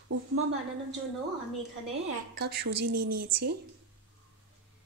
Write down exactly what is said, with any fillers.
উপমা বানানোর জন্য আমি এখানে এক কাপ সুজি নিয়ে নিয়েছি।